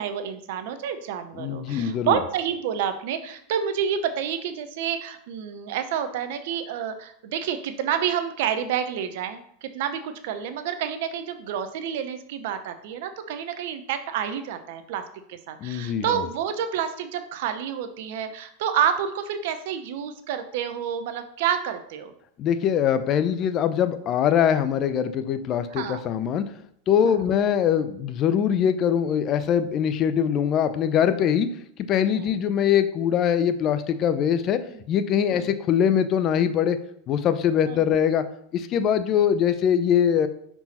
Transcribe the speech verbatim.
चाहे वो इंसान हो चाहे जानवर हो। जी, ज़रूर। बहुत सही बोला आपने। तो मुझे ये बताइए कि जैसे उम, ऐसा होता है ना कि अ, देखिए कितना भी हम कैरी बैग ले जाएँ, कितना भी कुछ कर लें, मगर कहीं न कहीं जब ग्रोसरी लेने की बात आती है ना, तो कहीं न कहीं इंटैक्ट आ ही जाता है प्लास्टिक के साथ। जी, तो हाँ। वो जो प्लास्टिक जब खाली होती है, तो आप उनको फिर कैसे यूज़ करते हो? मतलब क्या करते हो? देखिए अ, पहली चीज़ अब जब आ रहा है हमारे घर पे कोई प्लास्टिक का हाँ, सामान, तो हाँ। मैं अ, ज़रूर ये करूँ अ, ऐसा इनिशिएटिव लूँगा अपने घर पे ही कि पहली चीज़ हुँ, जो मैं ये कूड़ा है, ये प्लास्टिक का वेस्ट है, ये कहीं ऐसे हुँ, खुले में तो ना ही पड़े, वो सबसे बेहतर हुँ, रहेगा। इसके बाद जो जैसे ये